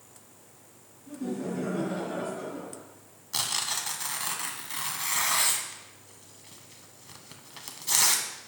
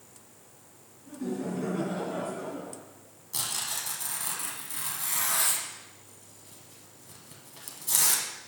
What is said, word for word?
(no speech)